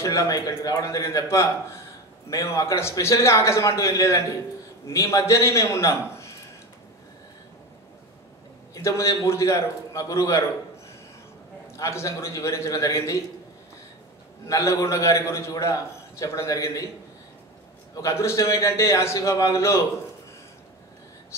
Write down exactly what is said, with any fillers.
ఇక్కడికి రావడం జరిగింది తప్ప మేము అక్కడ స్పెషల్గా ఆకాశం అంటూ ఏం లేదండి. మీ మధ్యనే మేము ఉన్నాం. ఇంతకుముందే మూర్తి గారు మా గురువు గారు ఆకాశం గురించి వివరించడం జరిగింది. నల్లగొండ గారి గురించి కూడా చెప్పడం జరిగింది. ఒక అదృష్టం ఏంటంటే ఆసిఫాబాద్లో